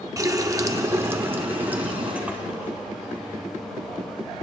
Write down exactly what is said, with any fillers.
(no speech)